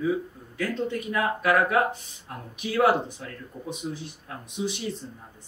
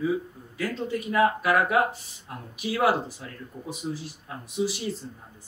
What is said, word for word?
いう伝統的な柄があのキーワードとされるここ数日あの数シーズンなんです